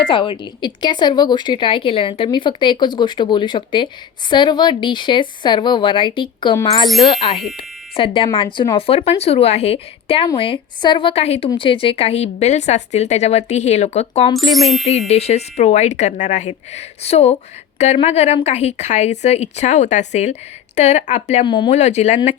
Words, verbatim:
आवडली. इतक्या सर्व गोष्टी ट्राय केल्यानंतर मी फक्त एकच गोष्ट बोलू शकते, सर्व डिशेस सर्व व्हरायटी कमाल आहेत. सध्या मान्सून ऑफर पण सुरू आहे, त्यामुळे सर्व काही तुमचे जे काही बिल्स असतील त्याच्यावरती हे लोक कॉम्प्लिमेंटरी डिशेस प्रोव्हाइड करणार आहेत. सो गरमागरम काही खायचं इच्छा होत असेल तर आपल्या मोमोलॉजीला नक्की